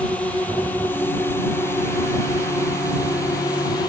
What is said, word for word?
(no speech)